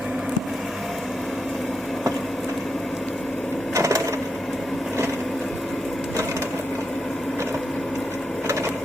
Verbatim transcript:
(no speech)